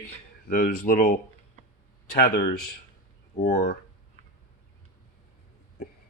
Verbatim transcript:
those little tethers or